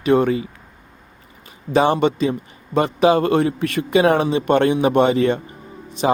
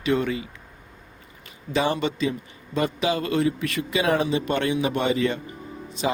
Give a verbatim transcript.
Story. ദാമ്പത്യം. ഭർത്താവ് ഒരു പിശുക്കനാണെന്ന് പറയുന്ന ഭാര്യ.